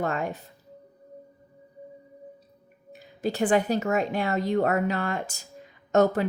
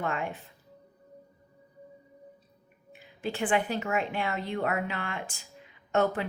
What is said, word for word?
life. Because I think right now you are not open